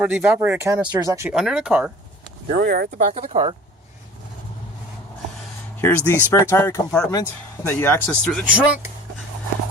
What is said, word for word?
The evaporator canister is actually under the car. Here we are at the back of the car. Here's the spare tire compartment that you access through the trunk.